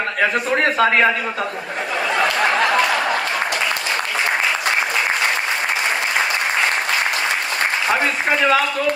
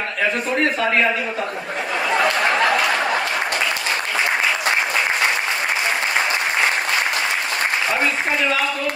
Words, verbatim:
ऐसे थोड़ी है सारी आज ही बता दो। अब इसका जवाब दो।